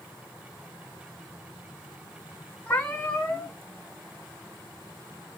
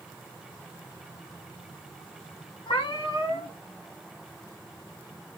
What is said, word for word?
(no speech)